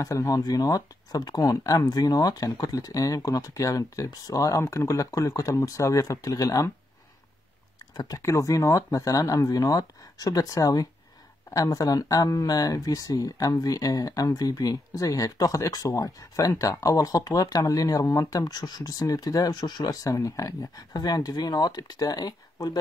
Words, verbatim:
مثلا هون في نوت، فبتكون ام في نوت يعني كتلة ايه بكون معطيك اياها بالسؤال، او ممكن نقول لك كل الكتل متساوية فبتلغي الام، فبتحكي له في نوت مثلا ام في نوت شو بدها تساوي؟ ام مثلا ام في سي، ام في اي، ام في بي، زي هيك بتاخذ اكس وواي. فانت اول خطوه بتعمل لينير مومنتم، بتشوف شو الجسم الابتدائي وبتشوف شو الاجسام النهائيه. ففي عندي في نوت ابتدائي والباقي